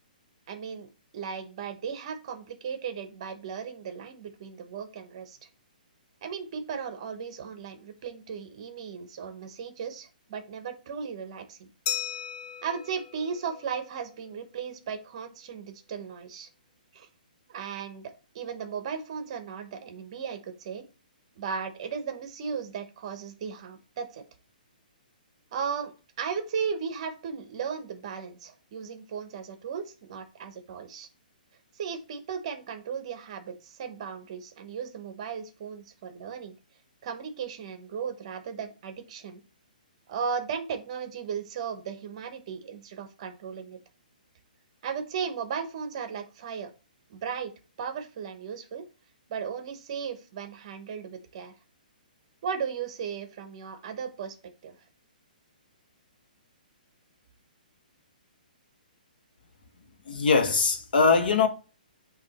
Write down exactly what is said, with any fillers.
I mean, like, but they have complicated it by blurring the line between the work and rest. I mean, people are always online replying to emails or messages, but never truly relaxing. I would say pace of life has been replaced by constant digital noise. And even the mobile phones are not the enemy, I could say, but it is the misuse that causes the harm. That's it. Um, I would say we have to learn the balance, using phones as a tools, not as a toys. See, if people can control their habits, set boundaries, and use the mobile phones for learning, communication, and growth rather than addiction, uh, then technology will serve the humanity instead of controlling it. I would say mobile phones are like fire, bright, powerful, and useful, but only safe when handled with care. What do you say from your other perspective? Yes, uh, you know,